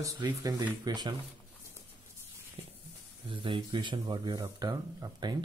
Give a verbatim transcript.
Let's reframe the equation. This is the equation what we are obtained. obtained.